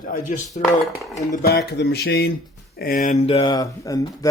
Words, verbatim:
I just throw it in the back of the machine, and uh, and that